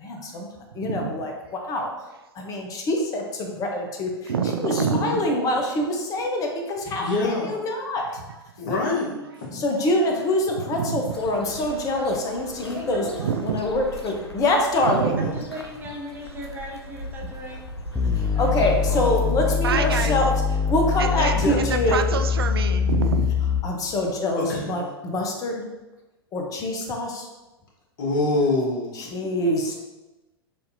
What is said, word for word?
man, sometimes, you know, like, wow. I mean, she said some gratitude. She was smiling while she was saying it because how yeah. can you not? Right. So Judith, who's the pretzel for? I'm so jealous. I used to eat those when I worked for. Yes, darling. Okay, so let's meet Bye, ourselves. Guys. We'll come and back to and the pretzels for me. I'm so jealous of my mustard or cheese sauce. Oh. Cheese.